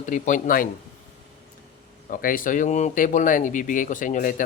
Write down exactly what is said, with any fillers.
three point nine. Okay, so yung table na yan, ibibigay ko sa inyo later